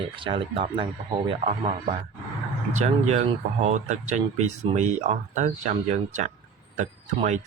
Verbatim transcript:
cha lịch đọc năng bảo hộ về ở mỏ bà chẳng dân bảo hộ tật tranh bị mì ở tới trăm dân chặt tật thay